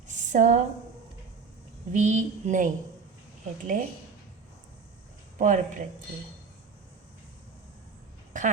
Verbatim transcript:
સવિનય એટલે પર પ્રત્યય.